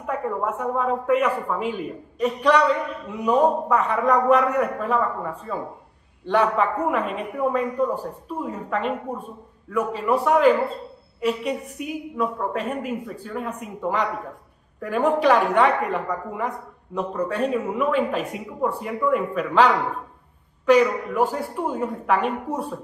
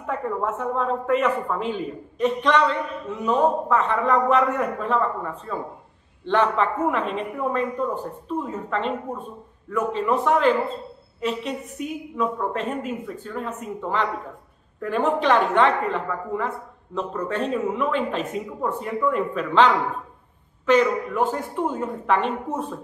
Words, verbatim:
que lo va a salvar a usted y a su familia. Es clave no bajar la guardia después de la vacunación. Las vacunas en este momento, los estudios están en curso. Lo que no sabemos es que sí nos protegen de infecciones asintomáticas. Tenemos claridad que las vacunas nos protegen en un noventa y cinco por ciento de enfermarnos, pero los estudios están en curso.